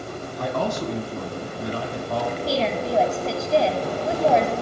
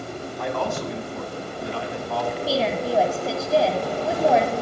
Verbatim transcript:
I also informed him that I had already... Peter and Felix pitched in, with Laura's